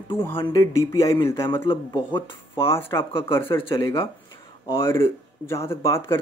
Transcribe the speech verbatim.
Two hundred D P I मिलता है, मतलब बहुत फास्ट आपका कर्सर चलेगा। और जहाँ तक बात करते